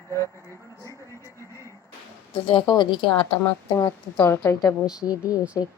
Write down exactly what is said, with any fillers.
তো দেখো ওদিকে আটা মাখতে মাখতে তরকারিটা বসিয়ে দিয়ে এসে